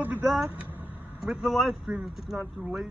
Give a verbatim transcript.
We'll be back with the live stream if it's not too late.